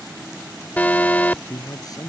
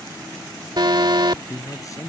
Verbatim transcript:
He had some